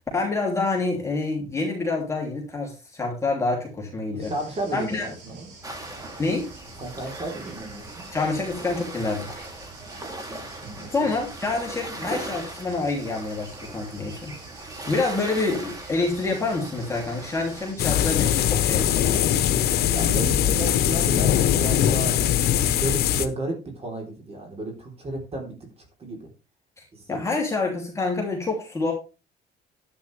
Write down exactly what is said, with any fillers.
Ben biraz daha hani e, yeni biraz daha yeni tarz şarkılar daha çok hoşuma gidiyor. Şarkılar da Ben bir de dinlersin ama. ne? Sen şarkılar da dinlemiyorsun. Çağrı Şef eskiden çok dinlerdim. Sonra Çağrı Şef her şarkısı bana aynı gelmeye başladı kanka neyse. Biraz böyle bir eleştiri yapar mısın mesela kanka? Çağrı Şef'in şarkıları benim çok sevdiğim. Ya eskiden biraz daha biraz daha garip, garip bir tona gitti yani. Böyle Türkçe rapten bir tık çıktı gibi Ya her hissediyorum. şarkısı kanka böyle çok slow.